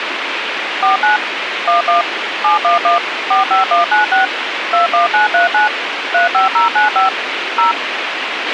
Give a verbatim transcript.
(no speech)